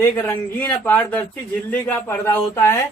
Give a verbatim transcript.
एक रंगीन पारदर्शी झिल्ली का पर्दा होता है